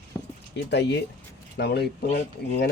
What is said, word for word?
ഈ തൈ നമ്മൾ ഇപ്പം ഇങ്ങനെ